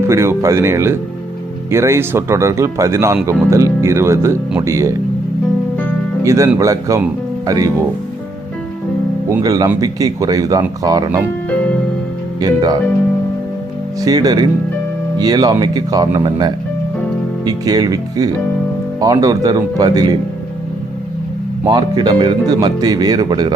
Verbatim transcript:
பிரிவு பதினேழு, இறை சொற்றொடர்கள் பதினான்கு முதல் இருபது முடிய. இதன் விளக்கம் அறிவோம். உங்கள் நம்பிக்கை குறைவுதான் காரணம் என்றார். சீடரின் இயலாமைக்கு காரணம் என்ன? இக்கேள்விக்கு ஆண்டவர் தரும் பதிலில் மார்க்கிடமிருந்து மத்தேயு வேறுபடுகிறார்.